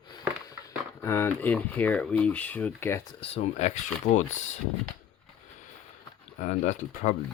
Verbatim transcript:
and in here we should get some extra buds, and that'll probably